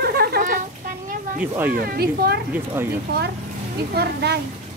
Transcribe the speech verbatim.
Give iron. Before. Give iron. Before. Before die.